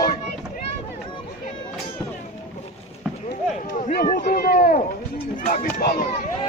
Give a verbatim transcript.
Hier, Hugo! Schlag mich, Ballon!